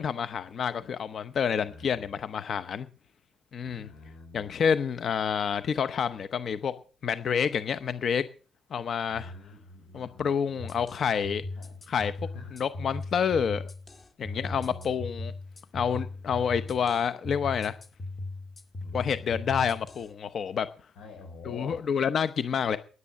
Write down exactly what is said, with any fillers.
ทำอาหารมากก็คือเอามอนสเตอร์ในดันเจียนเนี่ยมาทำอาหารอืมอย่างเช่นอ่าที่เขาทำเนี่ยก็มีพวกแมนเดรกอย่างเงี้ยแมนเดรกเอามาเอามาปรุงเอาไข่ไข่พวกนกมอนสเตอร์อย่างเงี้ยเอามาปรุงเอาเอาไอตัวเรียกว่าไงนะว่าเห็ดเดินได้เอามาปรุงโอ้โหแบบดูดูแล้วน่ากินมากเลย